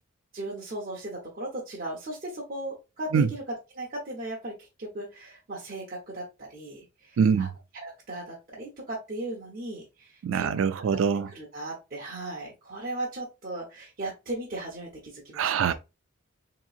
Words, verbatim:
自分の想像してたところと違う。そしてそこができうん。るかできないかっていうのはやっぱり結局、ま、性格だったり、うん。あの、キャラクターだったりとかっていうのに、結なる構かかってくほど。るなって、はい。これはちょっとやってみて初めて気づきましたはね。